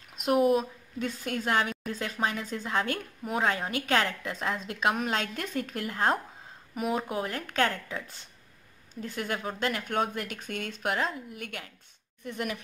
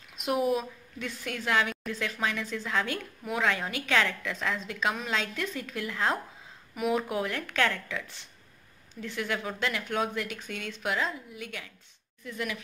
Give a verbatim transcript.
So this is having, this F minus is having more ionic characters. As we come like this, it will have more covalent characters. This is about the nephloxetic series for a ligands. This is a